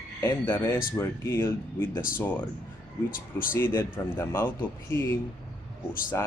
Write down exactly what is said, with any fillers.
and the rest were killed with the sword, which proceeded from the mouth of him who sat